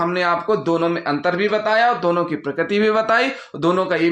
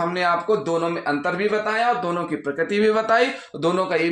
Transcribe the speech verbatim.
हमने आपको दोनों में अंतर भी बताया और दोनों की प्रकृति भी बताई, दोनों का